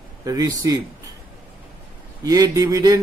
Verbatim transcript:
received. ये dividend